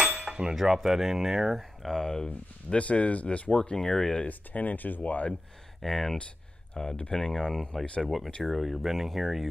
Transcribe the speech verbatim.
I'm going to drop that in there. Uh, this is this working area is ten inches wide, and uh, depending on, like I said, what material you're bending here, you